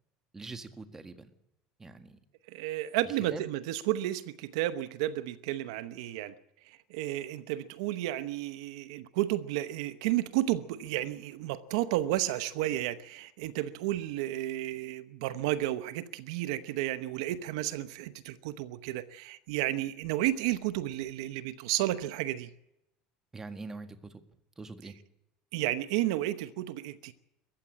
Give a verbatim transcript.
legacy code تقريبًا، يعني آآ قبل ما ت الكتاب ما تذكر لي اسم الكتاب والكتاب ده بيتكلم عن إيه يعني، آآ أنت بتقول يعني الكتب ل آآ كلمة كتب يعني مطاطة وواسعة شوية يعني، أنت بتقول آآ برمجة وحاجات كبيرة كده يعني ولقيتها مثلًا في حتة الكتب وكده، يعني نوعية إيه الكتب اللي اللي اللي بتوصّلك للحاجة دي؟ يعني إيه نوعية الكتب؟ تقصد إيه؟ يعني إيه نوعية الكتب الت